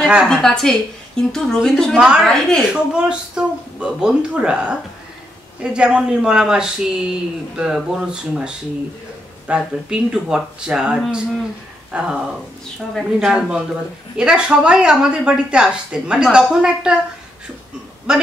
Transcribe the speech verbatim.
দিক আছে, কিন্তু রবীন্দ্রসঙ্গীতের বাইরে সমস্ত বন্ধুরা যেমন নির্মলা মাসি, বনশ্রী মাসি, তারপর পিন্টু ভট্টাচার্য, মৃণাল বন্দ্যোপাধ্যায়, এরা সবাই আমাদের বাড়িতে আসতেন। মানে তখন একটা মানে